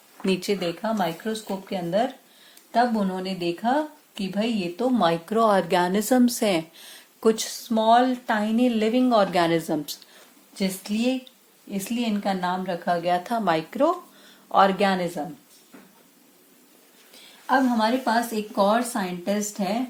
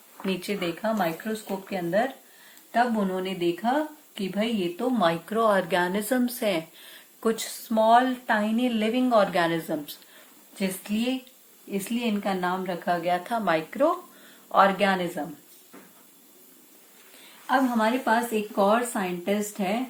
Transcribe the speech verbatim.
नीचे देखा माइक्रोस्कोप के अंदर, तब उन्होंने देखा कि भाई ये तो माइक्रो ऑर्गेनिजम्स हैं, कुछ स्मॉल टाइनी लिविंग ऑर्गेनिजम्स, जिसलिए इसलिए इनका नाम रखा गया था माइक्रो ऑर्गेनिज्म। अब हमारे पास एक और साइंटिस्ट है